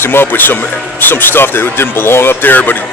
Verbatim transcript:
him up with some some stuff that didn't belong up there, but he